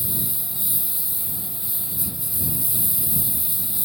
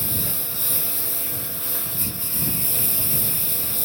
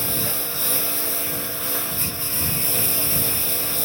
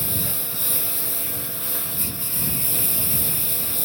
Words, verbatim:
(no speech)